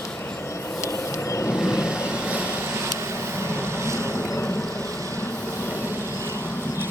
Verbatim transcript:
(no speech)